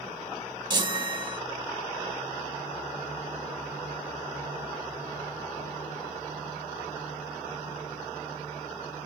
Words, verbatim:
(no speech)